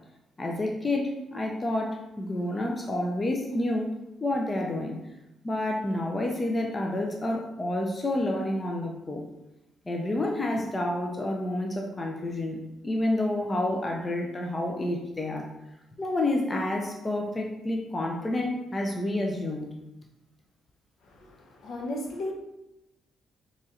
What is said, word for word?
As a kid, I thought grown ups always knew what they are doing, but now I see that adults are also learning on the go. Everyone has doubts or moments of confusion, even though how adult or how aged they are. No one is as perfectly confident as we assumed. Honestly,